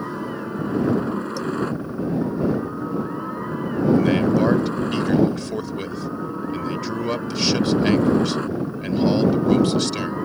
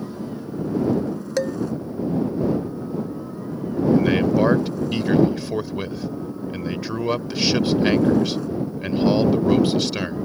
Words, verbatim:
And they embarked eagerly forthwith, and they drew up the ship's anchors, and hauled the ropes astern.